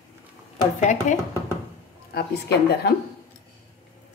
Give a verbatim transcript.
Perfect है। अब इसके अंदर हम